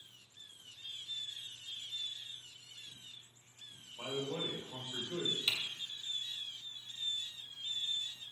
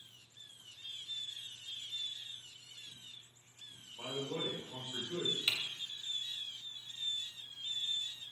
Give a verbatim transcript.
By the way, Humphrey Bogart.